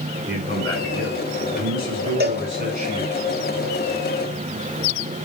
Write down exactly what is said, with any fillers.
He had come back again. And Missus Gilroy said she